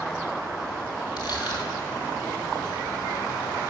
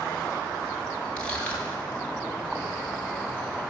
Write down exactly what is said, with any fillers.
(no speech)